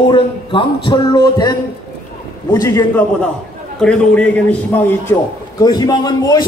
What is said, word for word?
서울은 강철로 된 무지개인가 보다. 그래도 우리에게는 희망이 있죠. 그 희망은 무엇이